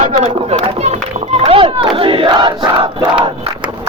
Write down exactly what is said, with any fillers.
সাবধান